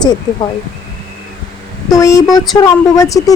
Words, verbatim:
যেতে হয়। তো এই বছর অম্বুবাচীতে